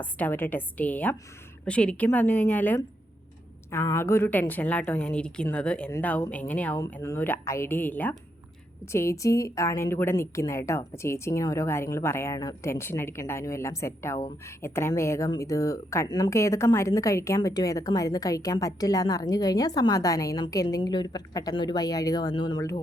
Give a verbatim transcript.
Last അവർ test ചെയ്യുക. അപ്പോൾ ശരിക്കും പറഞ്ഞു കഴിഞ്ഞാൽ ആകെ ഒരു ടെൻഷനിലാട്ടോ ഞാൻ ഇരിക്കുന്നത്. എന്താവും എങ്ങനെയാവും എന്നൊന്നും ഒരു ഐഡിയ ഇല്ല. ചേച്ചി ആണ് എൻ്റെ കൂടെ നിൽക്കുന്നത് കേട്ടോ. അപ്പോൾ ചേച്ചി ഇങ്ങനെ ഓരോ കാര്യങ്ങൾ പറയാണ്, ടെൻഷൻ അടിക്കേണ്ടാനും എല്ലാം സെറ്റാവും, എത്രയും വേഗം ഇത് നമുക്ക് ഏതൊക്കെ മരുന്ന് കഴിക്കാൻ പറ്റും ഏതൊക്കെ മരുന്ന് കഴിക്കാൻ പറ്റില്ല എന്ന് അറിഞ്ഞു കഴിഞ്ഞാൽ സമാധാനമായി. നമുക്ക് എന്തെങ്കിലും ഒരു പെട്ടെന്ന് ഒരു വയ്യാഴിക വന്നു, നമ്മൾ